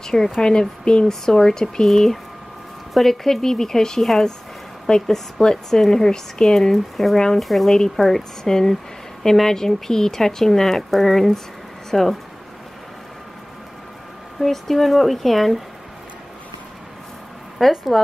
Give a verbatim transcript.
her kind of being sore to pee, but it could be because she has like the splits in her skin around her lady parts, and I imagine pee touching that burns. So we're just doing what we can. I just love